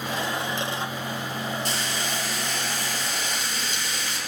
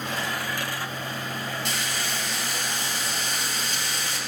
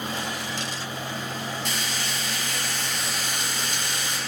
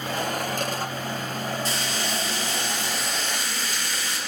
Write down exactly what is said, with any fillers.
(no speech)